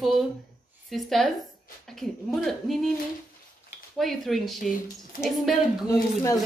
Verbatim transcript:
beautiful sisters. Okay, nini, why are you throwing shade? I smell good.